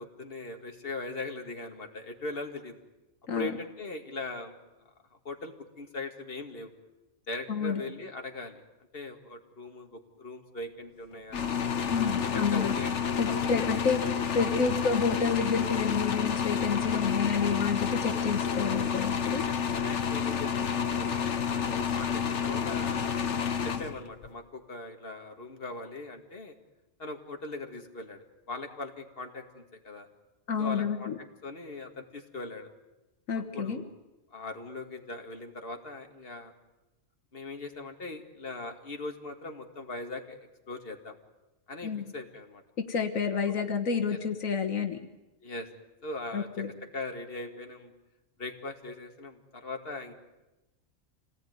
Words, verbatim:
పొద్దున్నే ఫ్రెష్‌గా వైజాగ్‌లో దిగానన్నమాట. ఎటు వెళ్ళాలో తెలీదు. ఆ! అప్పుడేంటంటే ఇలా హోటల్ బుకింగ్ సైట్స్ ఇవేమి లేవు. డైరెక్ట్‌గా అవును. వెళ్లి అడగాలి. అంటే ఒక రూమ్ బుక్ రూమ్స్ వేకెంట్ ఉన్నాయా? అంటే గనుక అవును. ఉన్నాయంటే ఓకే. అప్పుడు అంటే ప్రత్యేక హోటల్ దగ్గరికి వెళ్లి రూమ్స్ వేకెన్సీ‌గా ఉన్నాయా? లేవా? అని చెప్పి చెక్ చేసుకోవాలి కదా అప్పుడు. యాక్చువల్‌గా ఏంటంటే మేము వాళ్ళకి ముందుగా చెప్పామన్నమాట. మాకొక ఇలా రూమ్ కావాలి అంటే తను ఒక హోటల్ దగ్గరికి తీసుకువెళ్ళాడు. వాళ్ళకి వాళ్ళకి కాంటాక్ట్స్ ఉంటాయి కదా! సో, అలా అవునవును. కాంటాక్ట్స్‌తోని అతను తీసుకువెళ్ళాడు. అప్పుడు ఓకే. ఆ రూమ్‌లోకి జ వెళ్ళిన తర్వాత ఇంగ మేమేం చేసామంటే ఇలా ఈరోజు మాత్రం మొత్తం వైజాగ్ ఎక్స్‌ప్లోర్ చేద్దాం అని హ్మ్. ఫిక్స్ అయిపోయామన్నమాట. ఫిక్స్ అయిపోయారు. వైజాగ్ అంతా ఈరోజు యెస్. చూసేయాలి అని. యెస్. సో, ఆహ్, ఓకే. చకచకా రెడీ అయిపోయినాం. బ్రేక్‌ఫాస్ట్ చేసేసినాం. తర్వాత ఇం